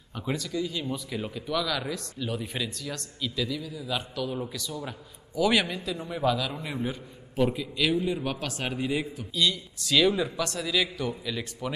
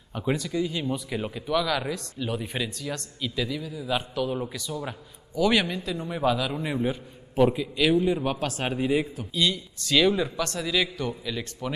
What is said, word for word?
Acuérdense que dijimos que lo que tú agarres lo diferencias y te debe de dar todo lo que sobra. Obviamente no me va a dar un Euler porque Euler va a pasar directo. Y si Euler pasa directo, el exponente